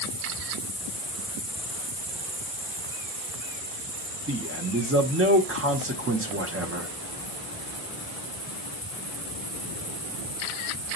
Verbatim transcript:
The end is of no consequence whatever.